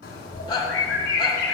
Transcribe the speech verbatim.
(no speech)